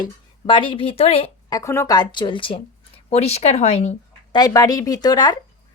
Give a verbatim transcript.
বাড়ির ভিতরে এখনও কাজ চলছে, পরিষ্কার হয়নি, তাই বাড়ির ভিতর আর